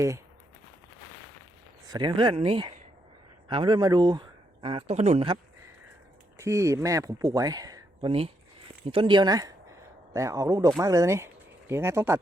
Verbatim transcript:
สวัสดีเพื่อนนี่พาเพื่อนมาดูต้นขนุนนะครับที่แม่ผมปลูกไว้ต้นนี้มีต้นเดียวนะแต่ออกลูกดกมากเลยตอนนี้เดี๋ยวไงต้องตัด